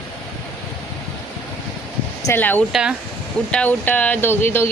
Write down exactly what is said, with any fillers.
चला उठा उठा उठा दोघी दोघी